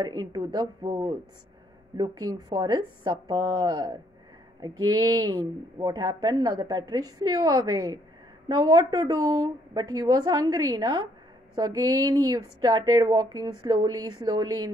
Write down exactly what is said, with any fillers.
into the woods looking for his supper. Again, what happened? Now the partridge flew away. Now what to do? But he was hungry, na? So again he started walking slowly, slowly in